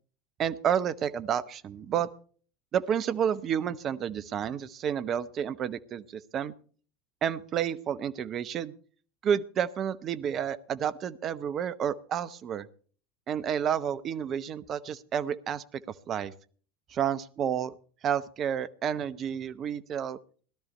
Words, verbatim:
and early tech adoption. But the principle of human-centered design, sustainability, and predictive system, and playful integration could definitely be uh, adopted everywhere or elsewhere. And I love how innovation touches every aspect of life: transport, healthcare, energy, retail.